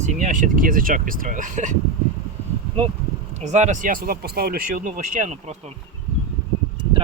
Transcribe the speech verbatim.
Сім'я ще такий язичок підстроїла. Ну, зараз я сюди поставлю ще одну вощену, просто